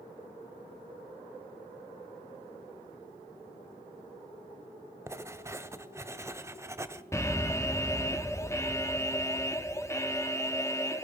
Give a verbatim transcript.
(no speech)